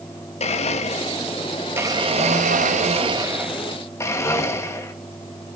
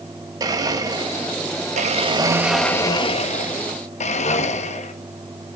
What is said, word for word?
(no speech)